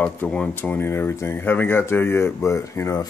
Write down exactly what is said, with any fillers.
the one twenty and everything. Haven't got there yet, but you know,